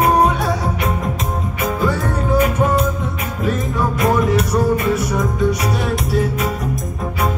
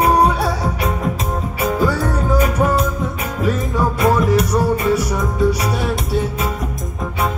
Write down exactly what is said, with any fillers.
Lean upon, lean upon his own misunderstanding.